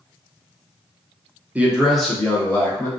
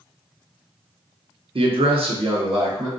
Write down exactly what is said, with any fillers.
The address of young Lackman